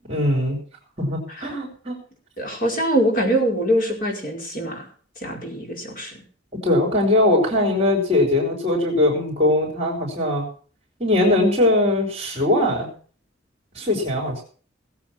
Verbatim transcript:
嗯，好像我感觉五六十块钱起码加币一个小时。对，我感觉我看一个姐姐她做这个木工，她好像一年能挣十万税前好像。